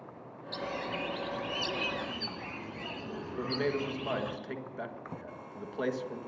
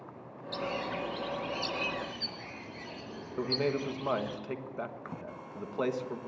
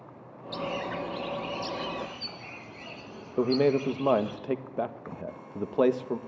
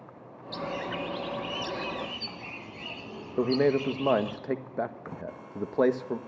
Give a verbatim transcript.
So he made up his mind to take me back to the place from